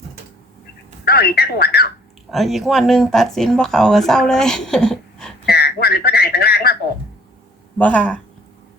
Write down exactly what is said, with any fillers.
ต้องอีกจักงวดเนาะเอาอีกงวดนึงตัดสินบ่เข้าก็เศร้าเลยจ้างวดนี้เพิ่นให้ทางล่างมาบอกบ่ค่ะ